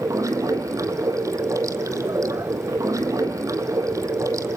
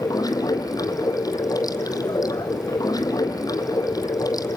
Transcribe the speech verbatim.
(no speech)